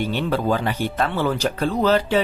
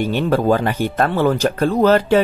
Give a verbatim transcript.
ingin berwarna hitam melonjak keluar dari